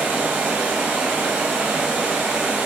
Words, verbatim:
(no speech)